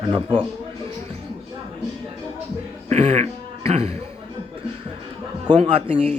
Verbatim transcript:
Ano po? Kung ating